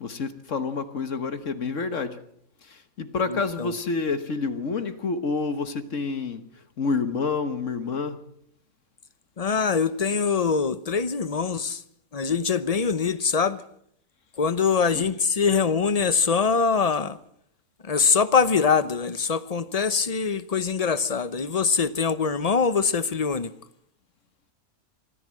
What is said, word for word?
Você falou uma coisa agora que é bem verdade. E por acaso então, você é filho único ou você tem um irmão, uma irmã? Ah, eu tenho três irmãos. A gente é bem unido, sabe? Quando a gente se reúne é só é só pra virada, velho. Só acontece coisa engraçada. E você, tem algum irmão ou você é filho único?